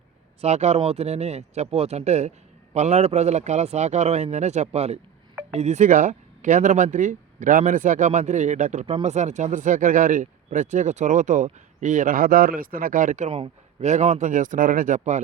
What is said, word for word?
సాకారం అవుతున్నాయని చెప్పవచ్చు. అంటే పల్నాడు ప్రజల కళ సాకారం అయిందనే చెప్పాలి. ఈ దిశగా కేంద్ర మంత్రి గ్రామీణ శాఖ మంత్రి డాక్టర్ పెమ్మసాని చంద్రశేఖర్ గారి ప్రత్యేక చొరవతో ఈ రహదారుల విస్తరణ కార్యక్రమం వేగవంతం చేస్తున్నారని చెప్పాలి.